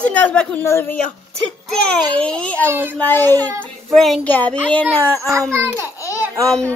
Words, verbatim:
And guys, back with another video. Today I'm with my friend Gabby and uh, um um